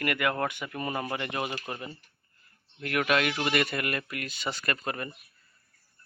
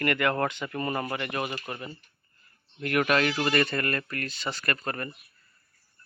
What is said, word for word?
স্ক্রিনে দেওয়া WhatsApp imo নাম্বারে যোগাযোগ করবেন। ভিডিওটা ইউটিউবে দেখে থাকলে প্লিজ সাবস্ক্রাইব করবেন।